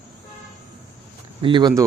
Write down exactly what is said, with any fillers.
ಇಲ್ಲಿ ಒಂದು